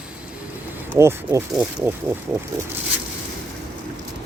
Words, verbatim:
Of of of of of of of.